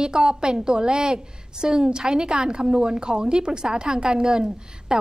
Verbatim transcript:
นี่ก็เป็นตัวเลขซึ่งใช้ในการคำนวณของที่ปรึกษาทางการเงินแต่